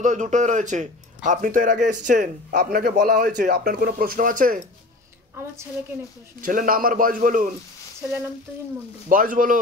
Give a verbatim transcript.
দুটোই রয়েছে। আপনি তো এর আগে এসেছেন, আপনাকে বলা হয়েছে। আপনার কোনো প্রশ্ন আছে? আমার ছেলেকে নিয়ে প্রশ্ন। ছেলের নাম আর বয়স বলুন। ছেলের নাম তুহিন মণ্ডল। বয়স বলুন।